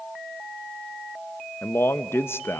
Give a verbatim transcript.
And long didst thou